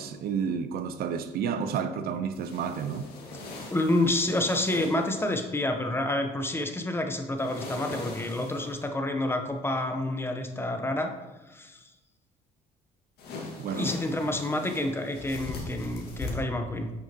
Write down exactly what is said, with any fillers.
el, cuando está de espía? O sea, el protagonista es Mate, ¿no? O sea, sí, Mate está de espía, pero a ver, por sí, es que es verdad que es el protagonista Mate, porque el otro solo está corriendo la Copa Mundial esta rara. Bueno. Y se centra más en Mate que en, que en, que en, que en Rayo McQueen.